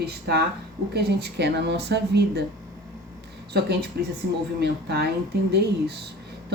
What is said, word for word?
manifestar o que a gente quer na nossa vida. Só que a gente precisa se movimentar e entender isso.